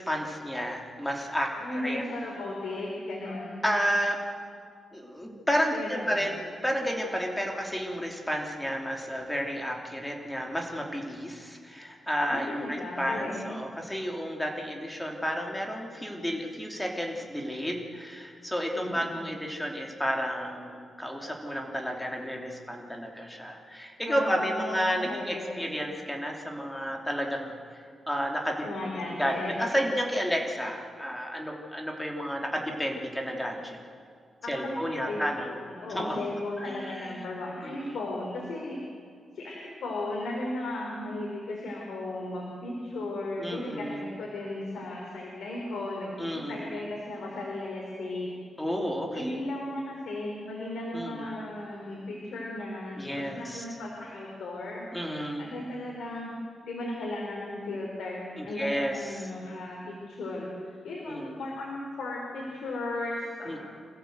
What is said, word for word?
Fans niya mas accurate. Hmm, mas mabuti, gano'n? Ah, mm, parang ganyan pa rin Pero parang ganyan pa rin pero kasi yung response niya mas, ah, very accurate niya, mas mabilis, ah, yung Ay, response, grabe. oo. Kasi yoong dating edisyon parang merong few del few seconds delayed. So, itong bagong edisyon is parang kausap mo lang talaga, nagre-respond talaga siya. Ikaw ba may mga naging Ah, okey. experience ka na sa mga talagang, ah, nakadepende sa gadget? Gumagana, Aside diyan kay Alexa, ah, ano ano pa yung mga nakadepende ka na gadget? Ako Cellphone yata 'no? nakadepende oo, Oo. cellphone talaga number one. Actually Mm. phone, kasi si ano yung phone lalo na mahilig kasi akong mag-picture, kasi Mm. gamit ko din sa sideline ko, nag Mm. nagsa-sideline kasi ako sa real estate. Oh, okey. Hindi lang niya kasi maging lang yung mga Mm. picture niya tapos lalo na Yes. 'pag sa outdoor, Mm. ano talagang 'di mo na kailangan ng filter, ang ganda na ng, Yes. ah, picture. Yun lang Mm. more on for pictures, Hmm. ah